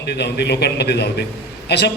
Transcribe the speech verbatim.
जाऊ दे, लोकांमध्ये जाऊ दे, अशा